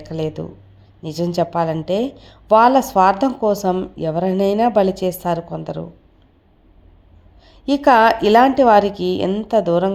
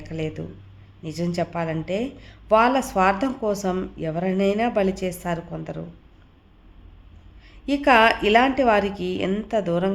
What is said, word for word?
లేదు. నిజం చెప్పాలంటే వాళ్ళ స్వార్థం కోసం ఎవరినైనా బలి చేస్తారు కొందరు. ఇక ఇలాంటి వారికి ఎంత దూరం